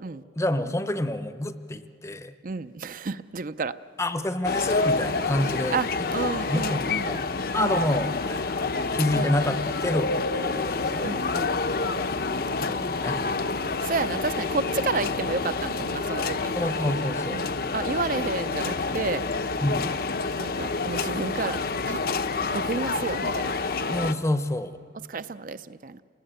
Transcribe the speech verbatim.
うん。じゃあもうその時ももうグッていって、うん。自分から。あ、お疲れ様ですみたいな感じで、あ、うん、もちろん、あ、どうも気づいてなかったけど、そうやな、確かにこっちから言ってもよかったんだな、その時。そうそうそうそう。あ、言われへんじゃなくて、うん、自分から送りますよみたいな。そうそうそう。お疲れ様ですみたいな。